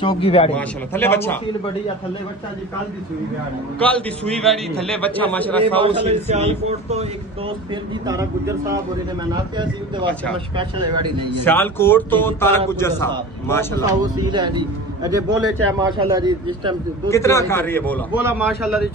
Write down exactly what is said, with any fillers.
चौकी वैड़ी माशाल्लाह थल्ले बच्चा तीन बड़ी या थल्ले बच्चा जी कल दी सुई वैड़ी कल दी सुई वैड़ी थल्ले बच्चा माशाल्लाह साउ सी फोर्ट तो एक दोस्त फिर जी तारा गुज्जर साहब और इन्हें मैं नाते सी उते वास्ते स्पेशल वैड़ी नहीं है सियालकोट तो तारा गुज्जर साहब माशाल्लाह साउ सी है जी अजे बोले चाहे माशाल्लाह जी जिस टाइम कितना कर रही है बोला बोला माशाल्लाह